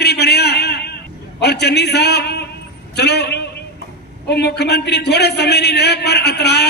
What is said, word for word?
ਬਣਿਆ ਔਰ ਚੰਨੀ ਸਾਹਿਬ ਚਲੋ ਉਹ ਮੁੱਖ ਮੰਤਰੀ ਥੋੜੇ ਸਮੇਂ ਨਹੀਂ ਰਹੇ ਪਰ ਇਤਰਾਜ਼